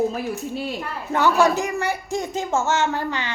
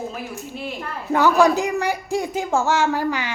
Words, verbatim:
มาอยู่ที่นี่น้องคนที่ไม่ที่ที่บอกว่าไม่มา